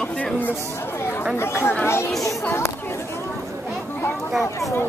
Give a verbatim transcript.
And the, and the clouds. They're cool.